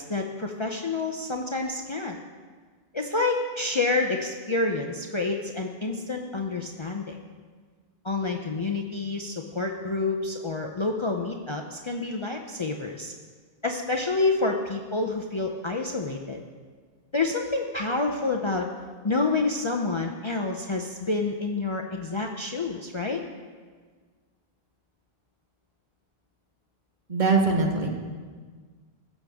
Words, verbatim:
that professionals sometimes can't. It's like shared experience creates an instant understanding. Online communities, support groups, or local meetups can be lifesavers, especially for people who feel isolated. There's something powerful about knowing someone else has been in your exact shoes, right? Definitely.